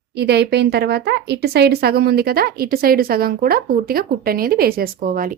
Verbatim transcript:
ఇది అయిపోయిన తర్వాత ఇటు సైడ్ సగం ఉంది కదా, ఇటు సైడ్ సగం కూడా పూర్తిగా కుట్టు అనేది వేసేసుకోవాలి.